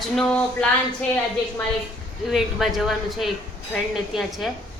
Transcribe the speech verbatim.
આજનો પ્લાન છે, આજે એક મારે ઇવેન્ટમાં જવાનું છે, એક ફ્રેન્ડને ત્યાં છે